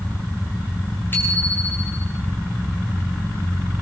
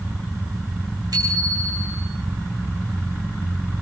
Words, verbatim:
(no speech)